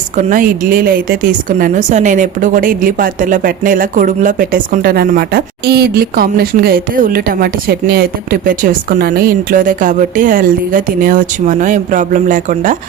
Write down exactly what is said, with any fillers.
తీసుకున్న ఇడ్లీలు అయితే తీసుకున్నాను. సో నేను ఎప్పుడు కూడా ఇడ్లీ పాత్రలో పెట్టిన ఇలా కుడుములో పెట్టేసుకుంటాను అనమాట. ఈ ఇడ్లీ కాంబినేషన్ గా అయితే ఉల్లి టమాటా చట్నీ అయితే ప్రిపేర్ చేసుకున్నాను. ఇంట్లోదే కాబట్టి హెల్దీగా తినేవచ్చు మనం, ఏం ప్రాబ్లం లేకుండా.